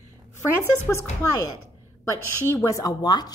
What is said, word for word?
Frances was quiet, but she was a watcher.